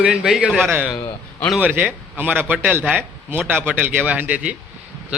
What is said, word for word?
ભાઈ અમારા અણવર છે, અમારા પટેલ થાય, મોટા પટેલ કહેવાય અંદેથી. તો